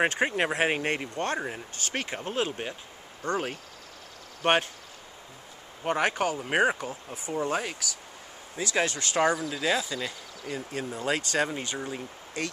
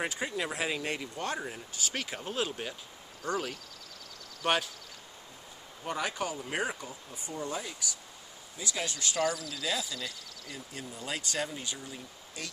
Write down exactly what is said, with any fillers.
French Creek never had any native water in it to speak of, a little bit, early. But what I call the miracle of Four Lakes, these guys were starving to death in, in, in the late seventies, early